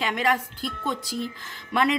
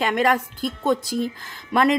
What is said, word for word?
camera ঠিক করছি, মানে